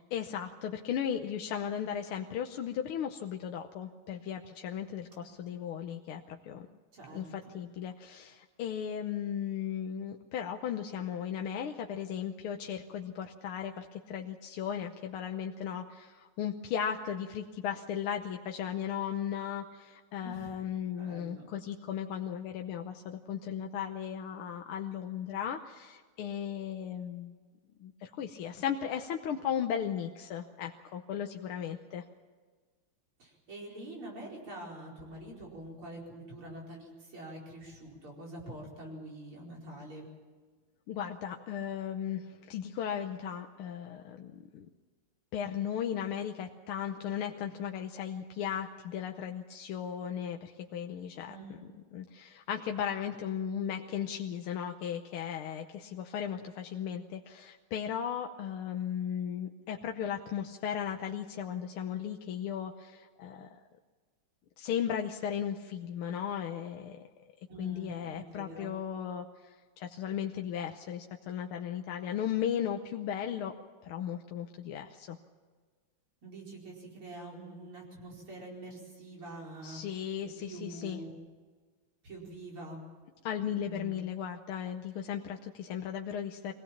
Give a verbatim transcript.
Esatto, perché noi riusciamo ad andare sempre o subito prima o subito dopo, per via principalmente del costo dei voli che è proprio Certo. infattibile. Ehm, però quando siamo in America, per esempio, cerco di portare qualche tradizione, anche banalmente, no, un piatto di fritti pastellati che faceva mia nonna, ehm, Bello. così come quando magari abbiamo passato appunto il Natale a a Londra. Ehm, per cui sì, è sempre è sempre un po' un bel mix, ecco, quello sicuramente. E lì in America tuo marito con quale cultura natalizia è cresciuto? Cosa porta lui a Natale? Guarda, uhm, ti dico la verità, uhm, per noi in America è tanto non è tanto magari sai i piatti della tradizione, perché quelli cioè, Mh. mhmm, anche banalmente un un mac and cheese, no, che che è che si può fare molto facilmente, però, uhm, è proprio l'atmosfera natalizia quando siamo lì che io uhm, sembra di stare in un film, no, ehm, e quindi Mh, è è è vero. proprio cioè totalmente diverso rispetto al Natale in Italia. Non meno o più bello, però molto, molto diverso. Dici che si crea un un'atmosfera immersiva, Sì, ehm, sì, sì, sì. più più viva. Al mille per Mh. mille guarda, e dico sempre a tutti: "Sembra davvero di sta"